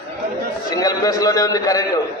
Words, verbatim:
Single phase లోనే ఉంది current.